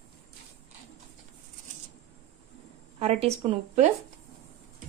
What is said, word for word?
அரை டீஸ்பூன் உப்பு,